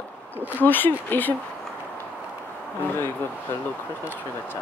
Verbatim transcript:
구십, 이십. 근데 이거 별로 크셔츠가 작아.